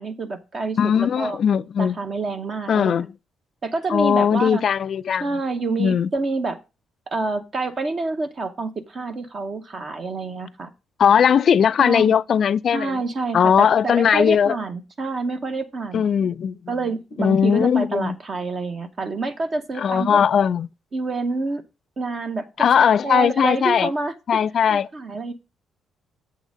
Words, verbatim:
นี่คือแบบใกล้อืสุดแล้วก็มอืมอืรามคาไม่แรงมากเออะไรเงี้ยอแต่ก็จะโอ้มีแบบว่าดีจังดีจังใช่อยู่มีอืมจะมีแบบเอ่อไกลออกไปนิดนึงก็คือแถวคลองสิบห้าที่เขาขายอะไรเงี้ยค่ะอ๋อรังสิตนคใช่รนายกตรงนั้นใช่ใช่ไหมใช่อ๋อค่ะแต่เออต้นแต่ไม่ค่อยได้ไม้เยอะผ่านใช่ไม่ค่อยได้ผ่านอืมอืมก็เลยอืบางทีก็จะไปตลาดไทมยอะไรอย่างเงี้ยค่ะหรือไม่ก็จะซื้ออ๋อตามพวกเอออีเวนต์งานแบบเกอ๋อษตรแฟเออใช่ร์หรืออะไรใช่ใช่ที่เขามา ใช่ใช่ มาขายอะไร